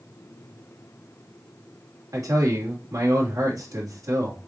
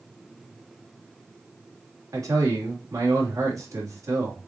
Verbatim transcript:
I tell you, my own heart stood still.